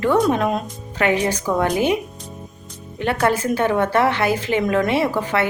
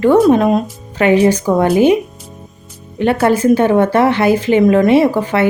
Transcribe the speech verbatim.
మనం ఫ్రై చేసుకోవాలి. ఇలా కలిసిన తర్వాత హై ఫ్లేమ్లోనే ఒక ఫైవ్